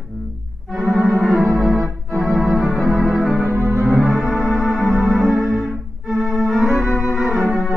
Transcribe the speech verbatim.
(no speech)